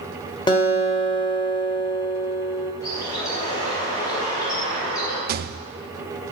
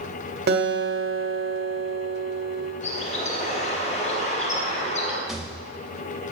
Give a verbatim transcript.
(no speech)